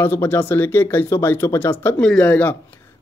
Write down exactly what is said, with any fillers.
सौ पचास से लेके इक्कीस सौ बाईस सौ पचास तक मिल जाएगा।